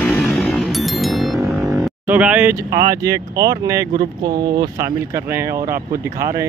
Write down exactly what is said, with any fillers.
तो गाइज आज एक और नए ग्रुप को शामिल कर रहे हैं और आपको दिखा रहे हैं